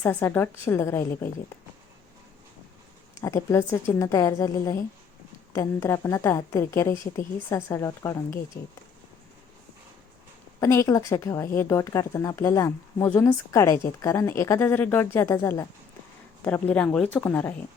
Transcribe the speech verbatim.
सहा सहा डॉट शिल्लक राहिले पाहिजेत. आता प्लसचं चिन्ह तयार झालेलं आहे. त्यानंतर आपण आता तिरक्या रेषेतही सहा सहा डॉट काढून घ्यायचे आहेत. पण एक लक्षात ठेवा, हे डॉट काढताना आपल्याला मोजूनच काढायचे आहेत, कारण एखादा जरी डॉट जादा झाला तर आपली रांगोळी चुकणार आहे.